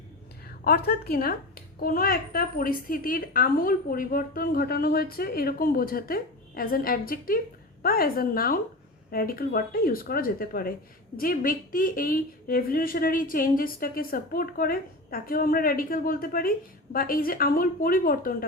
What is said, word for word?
অর্থাৎ কিনা কোনো একটা পরিস্থিতির আমূল পরিবর্তন ঘটানো হয়েছে এরকম বোঝাতে অ্যাজ অ্যান অ্যাডজেক্টিভ বা অ্যাজ অ্যান নাউন র্যাডিক্যাল ওয়ার্ডটা ইউজ করা যেতে পারে। যে ব্যক্তি এই রেভলিউশনারি চেঞ্জেসটাকে সাপোর্ট করে তাকেও আমরা র্যাডিক্যাল বলতে পারি, বা এই যে আমূল পরিবর্তনটা